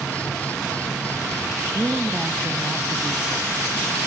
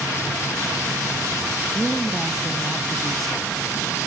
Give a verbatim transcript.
Film reactor not producing.